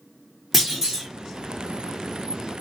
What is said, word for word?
(no speech)